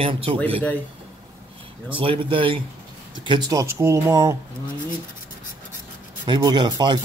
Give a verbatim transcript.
am too. Labor Day. You know? It's Labor Day. The kids start school tomorrow. Maybe we'll get a five